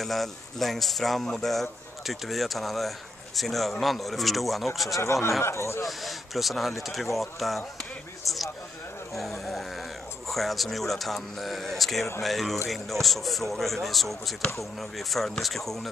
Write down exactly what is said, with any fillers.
längst fram, och där tyckte vi att han hade sin överman då. Det förstod mm. han också, så det var han med på. Plus han hade lite privata eh, skäl som gjorde att han eh, skrev ett mejl och ringde oss och frågade hur vi såg på situationen, och vi förde diskussioner.